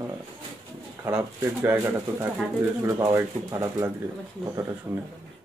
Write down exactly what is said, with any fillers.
খারাপের জায়গাটা তো থাকে, বিশেষ করে বাবাই খুব খারাপ লাগছে কথাটা শুনে।